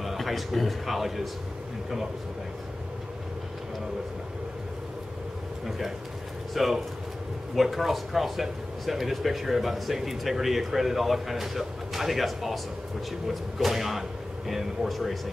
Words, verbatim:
uh, high schools, colleges, and come up with some things. Uh, what's that? Okay. So what Carl, Carl sent, sent me this picture about the safety, integrity, accredited, all that kind of stuff. I think that's awesome, which, what's going on in horse racing.